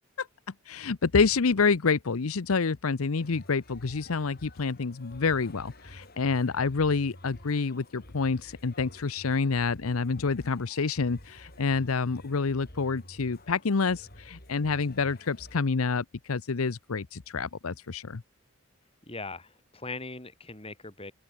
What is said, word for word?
But they should be very grateful. You should tell your friends they need to be grateful because you sound like you plan things very well. And I really agree with your points. And thanks for sharing that. And I've enjoyed the conversation and um, really look forward to packing less and having better trips coming up because it is great to travel. That's for sure. Yeah, planning can make or break